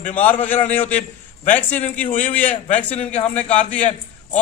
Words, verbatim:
बीमार वगैरह नहीं होते। वैक्सीन इनकी हुई हुई है, वैक्सीन इनके हमने कर दी है।